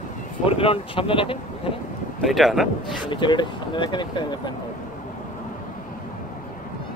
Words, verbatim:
foreground সামনে রাখেন এখানে, এটা না নিচের এটা সামনে রাখেন, একটা প্যান